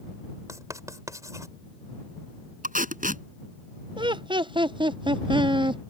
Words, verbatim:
(no speech)